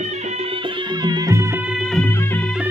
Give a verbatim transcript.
(no speech)